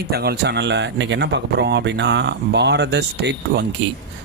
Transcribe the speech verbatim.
தகவல் சேனலில் இன்றைக்கி என்ன பார்க்க போகிறோம் அப்படின்னா பாரத ஸ்டேட் வங்கி